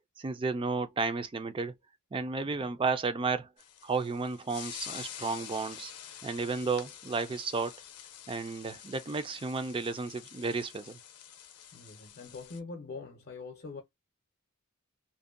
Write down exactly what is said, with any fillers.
since they know time is limited. And maybe vampires admire how human forms uh, strong bonds, and even though life is short, and that makes human relationships very special. Yes, and talking about bonds, I also